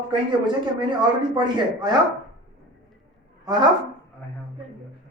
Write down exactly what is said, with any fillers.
कहेंगे मुझे कि मैंने ऑलरेडी पढ़ी है। I have I have